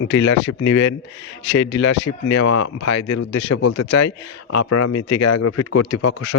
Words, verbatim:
dealership নেবেন সেই dealership নেওয়া ভাইদের উদ্দেশ্যে বলতে চাই, আপনারা মৃত্তিকা অ্যাগ্রোফিট কর্তৃপক্ষ